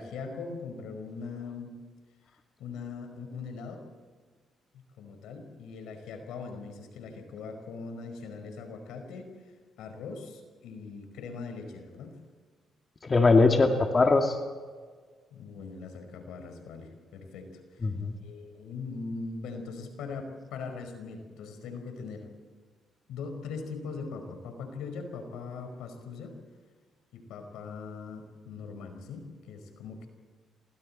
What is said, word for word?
ajiaco, comprar una, una, un helado como tal. Y el ajiaco, ah, bueno, me dices que el ajiaco va con adicionales aguacate, arroz y crema de leche, ¿verdad? Crema de leche, alcaparras. Bueno, las alcaparras, vale, perfecto. Ujú. Y, mm, bueno, entonces para, para resumir, entonces tengo que tener do- tres tipos de papa, papa criolla, papa pastusa y papa normal, ¿sí? Que es como que